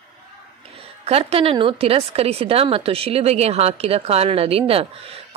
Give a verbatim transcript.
ಕರ್ತನನ್ನು ತಿರಸ್ಕರಿಸಿದ ಮತ್ತು ಶಿಲುಬೆಗೆ ಹಾಕಿದ ಕಾರಣದಿಂದ